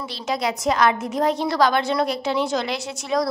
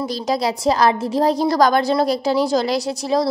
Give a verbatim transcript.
দিনটা গেছে। আর দিদিভাই কিন্তু বাবার জন্য কেকটা নিয়ে চলে এসেছিলো।